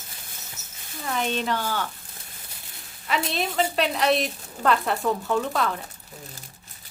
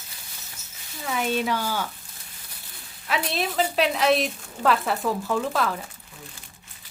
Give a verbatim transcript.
ใครเนาะอันนี้มันเป็นไอ้บัตรสะสมเขาหรือเปล่าเนี่ย